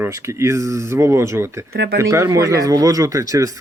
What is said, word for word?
трошки і зволоджувати. Треба Тепер можна зволожувати через